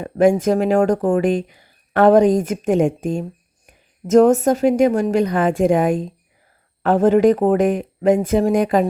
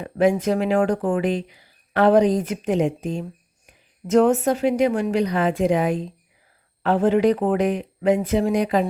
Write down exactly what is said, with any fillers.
ബെഞ്ചമിനോട് കൂടി അവർ ഈജിപ്തിലെത്തി. ജോസഫിൻ്റെ മുൻപിൽ ഹാജരായി. അവരുടെ കൂടെ ബെഞ്ചമിനെ കണ്ട